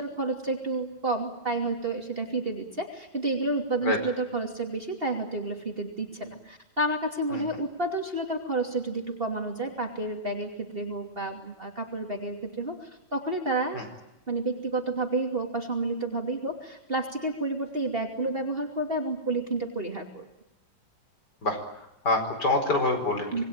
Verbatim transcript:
খরচটা একটু কম তাই হয়তো সেটা ফ্রিতে দিচ্ছে। কিন্তু এগুলোর রাইট। উৎপাদনশীলতার খরচটা বেশি তাই হয়তো এগুলো ফ্রিতে দিচ্ছে না। তো আমার কাছে হুম, মনে হয় হুম। উৎপাদনশীলতার খরচটা যদি একটু কমানো যায় পাটের ব্যাগের ক্ষেত্রে হোক বা আ কাপড়ের ব্যাগের ক্ষেত্রে হোক, তখনই তারা হুম, মানে ব্যক্তিগতভাবেই হোক বা সম্মিলিতভাবেই হোক প্লাস্টিকের পরিবর্তে এই ব্যাগগুলো ব্যবহার করবে এবং পলিথিনটা পরিহার করবে। বাহ! আ খুব চমৎকারভাবে বললেন কিন্তু।